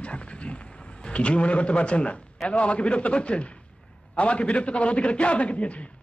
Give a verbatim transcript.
কিছুই মনে করতে পারছেন না? কেন আমাকে বিরক্ত করছেন? আমাকে বিরক্ত করার অধিকার কে আপনাকে দিয়েছে?